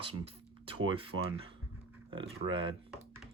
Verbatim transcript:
Some toy fun. That is rad.